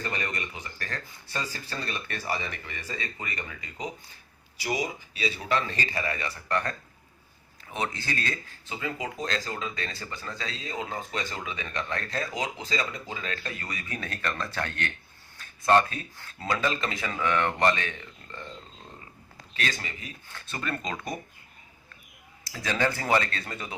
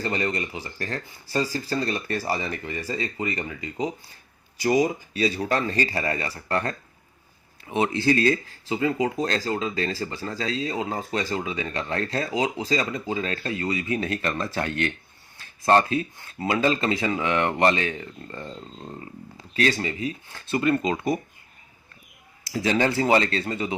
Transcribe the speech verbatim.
भले वो गलत हो सकते हैं, सर सिर्फ चंद गलत केस आ जाने की वजह से एक पूरी कम्युनिटी को चोर या झूठा नहीं ठहराया जा सकता है। और इसीलिए सुप्रीम कोर्ट को ऐसे ऑर्डर देने से बचना चाहिए और ना उसको ऐसे ऑर्डर देने का राइट है और उसे अपने पूरे राइट का यूज भी नहीं करना चाहिए। साथ ही मंडल कमीशन वाले केस में भी सुप्रीम कोर्ट को जनरल सिंह वाले केस में जो